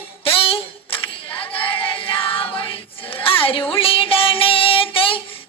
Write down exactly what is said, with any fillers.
അരുളിടണേ